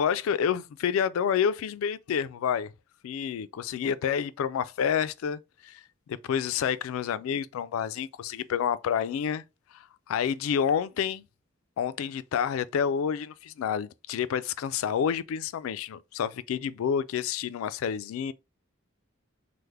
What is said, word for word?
Eu acho que eu, feriadão aí eu fiz meio termo, vai. Fui, consegui até ir pra uma festa, depois eu saí com os meus amigos pra um barzinho, consegui pegar uma prainha. Aí de ontem, ontem de tarde até hoje não fiz nada. Tirei pra descansar. Hoje principalmente, só fiquei de boa aqui assistindo uma sériezinha.